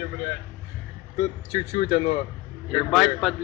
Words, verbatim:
Блядь. Тут чуть-чуть оно... Ебать, под...